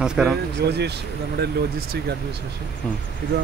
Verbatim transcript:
നമസ്കാരം. ജോജീഷ്, നമ്മുടെ logistic administration. ഇത്